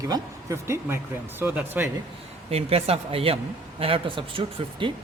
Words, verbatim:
given fifty microamps. So that's why in case of I M I have to substitute fifty